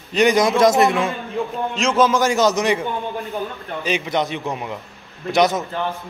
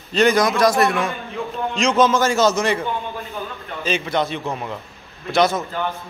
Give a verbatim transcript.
ये ले जाऊँ पचास ले लूँ, योकोहामा का निकाल दो ना एक, एक पचास योकोहामा का, पचास